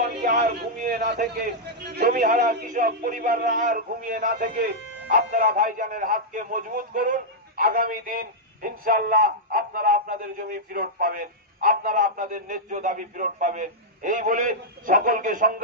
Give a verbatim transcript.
আর ঘুমিয়ে না থেকে, জমিহারা কৃষক পরিবাররা আর ঘুমিয়ে না থেকে আপনারা ভাইজানের হাতকে মজবুত করুন। আগামী দিন ইনশাআল্লাহ আপনারা আপনাদের জমি ফেরত পাবেন, আপনারা আপনাদের ন্যায্য দাবি ফেরত পাবেন। এই বলে সকলকে